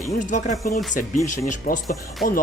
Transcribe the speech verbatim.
Ніж два крапка нуль це більше, ніж просто оновлення